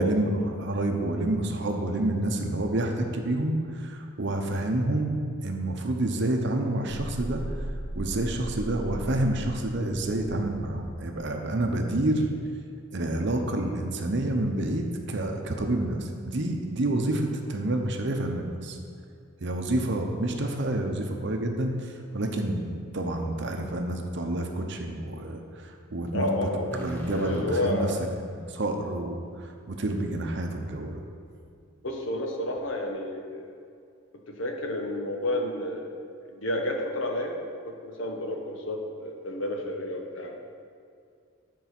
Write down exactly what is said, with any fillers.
ألم قرايبه وألم أصحابه وألم الناس اللي هو بيحتك بيهم، وهفهمهم المفروض إزاي يتعاملوا مع الشخص ده، وإزاي الشخص ده وأفهم الشخص ده إزاي يتعامل معه. يبقى أنا بدير العلاقة الإنسانية من بعيد كطبيب نفسي. دي دي وظيفة التنمية البشرية في علم النفس. هي وظيفة مش تافهة، هي وظيفة قوية جدا، ولكن طبعا أنت عارف بقى الناس بتوع اللايف كوتشنج وتنطط الجبل وتخيل نفسك صقر وطير بجناحات والجو ده. بص، هو انا الصراحه يعني كنت فاكر ان موضوع ال- جا- جت فتره عليا كنت مثلا بروح كورسات تنميه بشريه وبتاع،